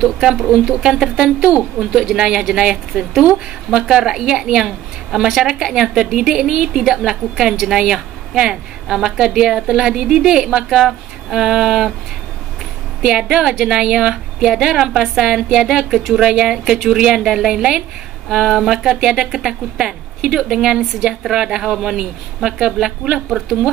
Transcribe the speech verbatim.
peruntukan tertentu untuk jenayah-jenayah tertentu, maka rakyat yang uh, masyarakat yang terdidik ni tidak melakukan jenayah, kan? Uh, maka dia telah dididik, maka uh, tiada jenayah, tiada rampasan, tiada kecurian, kecurian dan lain-lain, uh, maka tiada ketakutan, hidup dengan sejahtera dan harmoni, maka berlakulah pertumbuhan